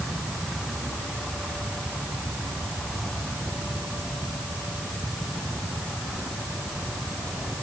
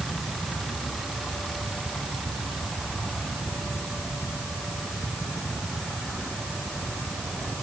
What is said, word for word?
(no speech)